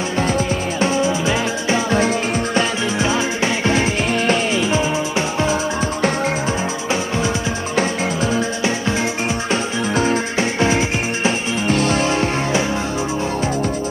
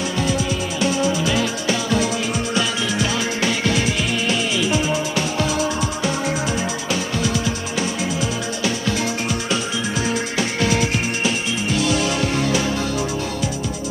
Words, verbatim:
(no speech)